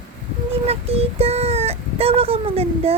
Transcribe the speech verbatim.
Hindi makita. Tawa ka maganda.